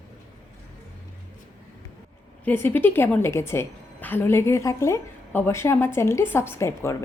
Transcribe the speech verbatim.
রেসিপিটি কেমন লেগেছে? ভালো লেগে থাকলে অবশ্যই আমার চ্যানেলটি সাবস্ক্রাইব করবে।